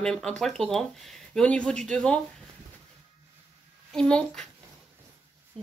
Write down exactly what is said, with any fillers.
même un poil trop grande. Mais au niveau du devant, il manque